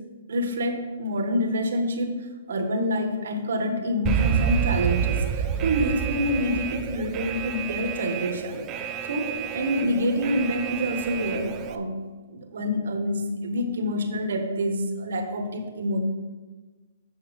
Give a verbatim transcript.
reflect modern relationship, urban life, and current emotions and challenges. So newspaper media is related to both generation. So and negative impact is also there. Uh, one uh, means weak emotional depth is lack of deep emo-